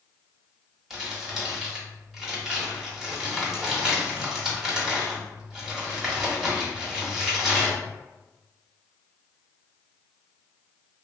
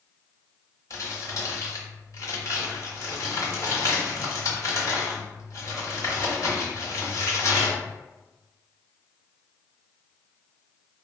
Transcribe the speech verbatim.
(no speech)